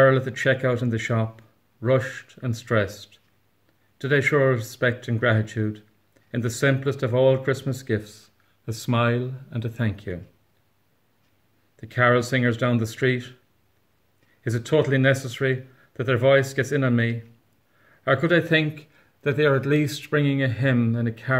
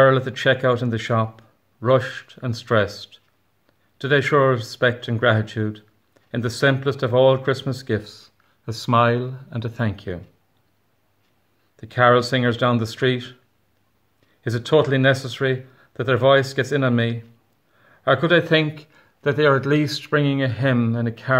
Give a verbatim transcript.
Girl at the checkout in the shop, rushed and stressed. Did I show her respect and gratitude in the simplest of all Christmas gifts, a smile and a thank you? The carol singers down the street, is it totally necessary that their voice gets in on me? Or could I think that they are at least bringing a hymn and a carol